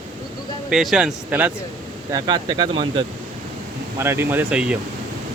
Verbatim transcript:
Patience, त्यालाच त्याका त्याकाच म्हणतात मराठीमध्ये संयम.